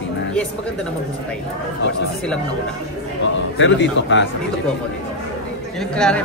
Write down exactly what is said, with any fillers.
Yes, maganda na maghuntay. Of course, kasi silang nauna. Oo. Pero dito ka. Dito po ako dito.